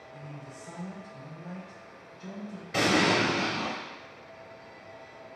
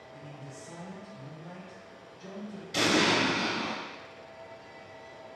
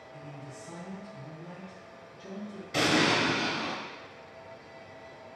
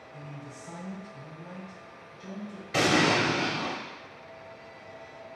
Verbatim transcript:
And in the silent moonlight, John took